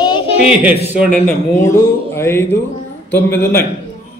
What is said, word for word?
TH చూడండి మూడు ఐదు తొమ్మిది ఉన్నాయి.